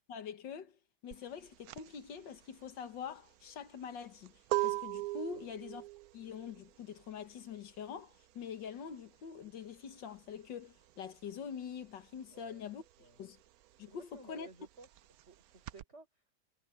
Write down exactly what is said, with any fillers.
avec eux. Mais c'est vrai que c'était compliqué parce qu'il faut savoir chaque maladie. Parce que du coup, il y a des enfants qui ont du coup des traumatismes différents, mais également du coup des déficiences, telles que la trisomie, Parkinson, il y a beaucoup de choses. Du coup, il faut D'accord, mais connaître. je pense pour, pour ces cas.